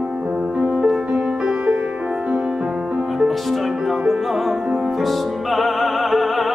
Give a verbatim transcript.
And must I now allow this man